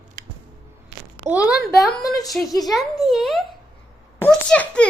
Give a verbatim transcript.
Oğlum ben bunu çekeceğim diye bu çıktı.